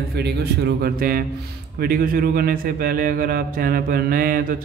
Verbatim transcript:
Video को शुरू करते हैं। वीडियो को शुरू करने से पहले अगर आप चैनल पर नए हैं तो